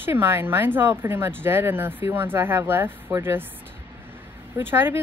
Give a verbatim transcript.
Actually mine mine's all pretty much dead, and the few ones I have left, we're just we try to be